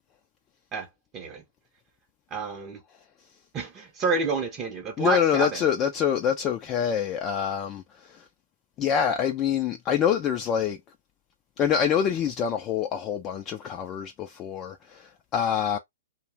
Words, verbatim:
Ah, anyway. Um, sorry to go on a tangent, but Black no, no, no, Sabbath. that's a, that's a, that's okay. Um, yeah, I mean, I know that there's like, I know, I know that he's done a whole, a whole bunch of covers before. Uh,